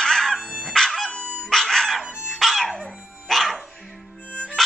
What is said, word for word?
(no speech)